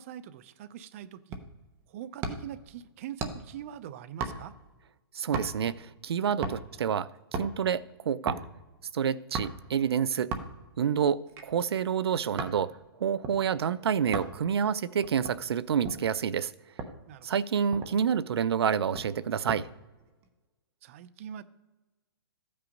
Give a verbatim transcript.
サイトと比較したいとき、効果的なキ検索キーワードはありますか？そうですね。キーワードとしては、筋トレ効果、ストレッチ、エビデンス、運動、厚生労働省など、方法や団体名を組み合わせて検索すると見つけやすいです。なるほど。最近気になるトレンドがあれば教えてください。最近は